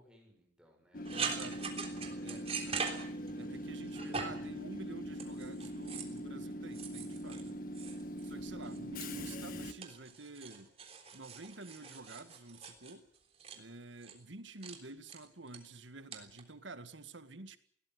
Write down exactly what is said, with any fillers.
correndo, então, né? É que a gente vê, ah, tem um milhão de advogados no Brasil, tem, tem de fato. Só que, sei lá, o estado X vai ter noventa mil advogados, vamos supor, é, vinte mil deles são atuantes de verdade. Então, cara, são só vinte